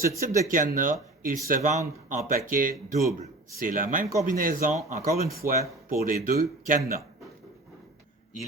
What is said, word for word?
Ce type de cadenas, ils se vendent en paquet double. C'est la même combinaison, encore une fois, pour les deux cadenas.